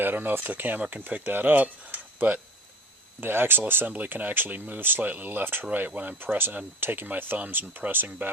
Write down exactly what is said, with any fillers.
I don't know if the camera can pick that up, but the axle assembly can actually move slightly left to right when I'm pressing, I'm taking my thumbs and pressing back.